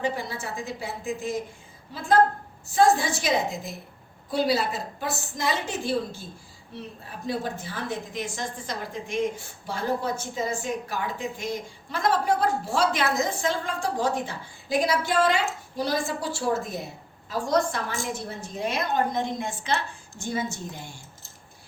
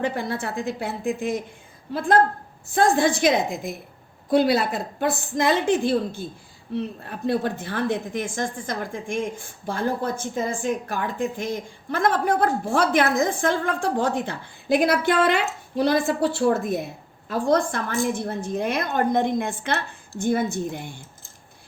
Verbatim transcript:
कपड़े पहनना चाहते थे पहनते थे, मतलब सज धज के रहते थे। कुल मिलाकर पर्सनैलिटी थी उनकी, अपने ऊपर ध्यान देते थे, सजते संवरते थे, बालों को अच्छी तरह से काटते थे, मतलब अपने ऊपर बहुत ध्यान देते थे। सेल्फ लव तो बहुत ही था। लेकिन अब क्या हो रहा है, उन्होंने सब कुछ छोड़ दिया है। अब वो सामान्य जीवन जी रहे हैं, ऑर्डिनरीनेस का जीवन जी रहे हैं।